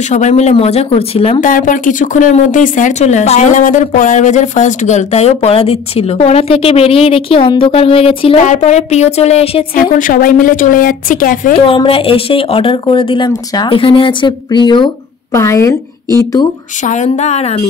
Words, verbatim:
সবাই মিলে মজা করছিলাম। তারপর কিছুক্ষণের মধ্যেই স্যার চলে আসলো। পায়েল আমাদের পড়ার বেজের ফার্স্ট গার্ল, তাই ও পড়া দিচ্ছিল। পড়া থেকে বেরিয়েই দেখি অন্ধকার হয়ে গেছিল। তারপরে প্রিয় চলে এসেছে। এখন সবাই মিলে চলে যাচ্ছি ক্যাফে। তো আমরা এসেই অর্ডার করে দিলাম চা। এখানে আছে প্রিয়, পায়েল, ইতু, সায়নদা আর আমি।